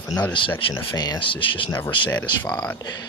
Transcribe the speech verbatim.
Another section of fans is just never satisfied.